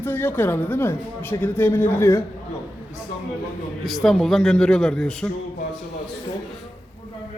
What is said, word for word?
Yok herhalde değil mi? Bir şekilde temin ediliyor. Yok. İstanbul'dan gönderiyorlar. İstanbul'dan gönderiyorlar diyorsun. Çoğu parçalar stok.